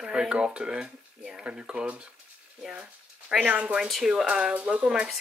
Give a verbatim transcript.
Brian, play golf today. Yeah. Play new clubs. Yeah. Right now I'm going to a local Mexican